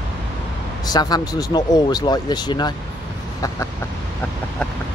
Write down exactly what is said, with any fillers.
Southampton's not always like this, you know.